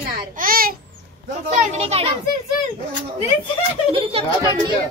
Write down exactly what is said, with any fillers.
चल चल चल